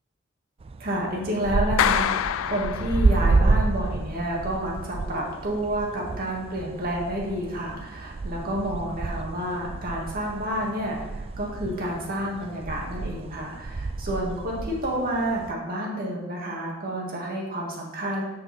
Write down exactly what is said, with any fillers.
ค่ะจริงๆแล้วนะคะคนที่ย้ายบ้านบ่อยเนี่ยก็มักจะปรับตัวกับการเปลี่ยนแปลงได้ดีค่ะแล้วก็มองนะคะว่าการสร้างบ้านเนี่ยก็คือการสร้างบรรยากาศนั่นเองค่ะส่วนคนที่โตมากับบ้านเดิมนะคะก็จะให้ความสำคัญ